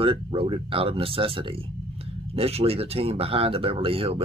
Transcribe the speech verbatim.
it, wrote it out of necessity. Initially, the team behind the Beverly Hillbillies